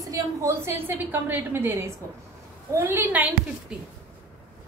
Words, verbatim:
इसलिए हम होलसेल से भी कम रेट में दे रहे हैं इसको, ओनली नाइन फिफ्टी।